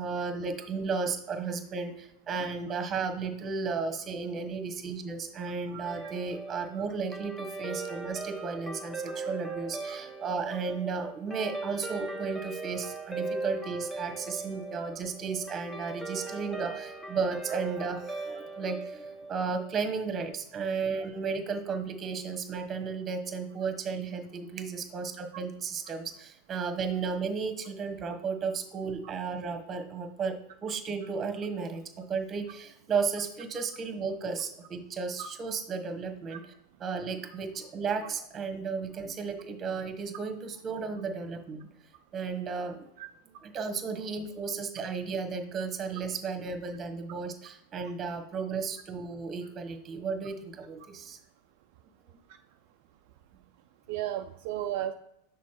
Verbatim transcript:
uh, like in-laws or husband, and uh, have little uh, say in any decisions, and uh, they are more likely to face domestic violence and sexual abuse, uh, and uh, may also going to face difficulties accessing uh, justice, and uh, registering uh, births, and uh, like uh, claiming rights and medical complications, maternal deaths, and poor child health increases cost of health systems. Uh, when uh, many children drop out of school or, uh, per, or per pushed into early marriage, a country loses future skilled workers, which just shows the development. Uh, like which lacks, and uh, we can say like it uh, it is going to slow down the development, and uh, it also reinforces the idea that girls are less valuable than the boys, and uh, progress to equality. What do you think about this? Yeah, so uh,